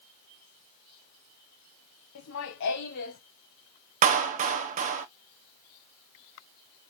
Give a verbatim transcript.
It's my anus.